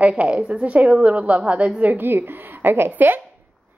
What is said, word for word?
Okay, so it's a shape of a little love heart. That's so cute. Okay, sit.